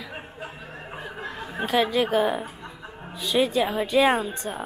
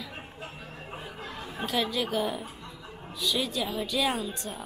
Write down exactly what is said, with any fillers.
你看这个水饺会这样子啊。